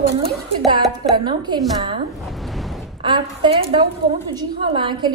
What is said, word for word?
Com muito cuidado para não queimar, até dar o ponto de enrolar, aquele